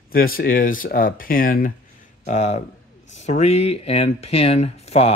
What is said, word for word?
This is uh, pin uh, three and pin five.